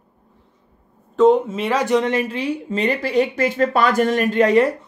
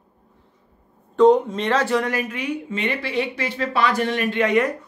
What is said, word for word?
तो मेरा journal entry, मेरे पे एक पेज पे पांच जर्नल एंट्री आई है